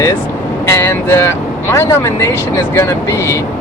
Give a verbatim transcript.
is, and uh, my nomination is gonna be